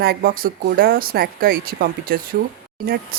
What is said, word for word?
Snack box కూడా స్నాక్గా ఇచ్చి పంపించవచ్చు. పీనట్స్